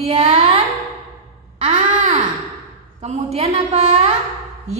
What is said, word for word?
Kemudian A. Kemudian apa?